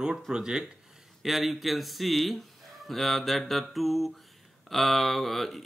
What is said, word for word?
road project. Here you can see uh, that the two uh,